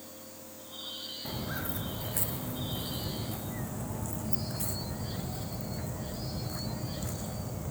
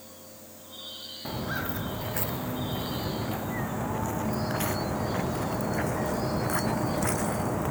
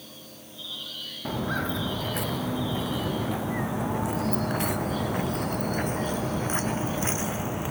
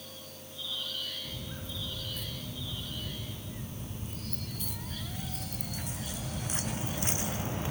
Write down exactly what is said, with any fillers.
(no speech)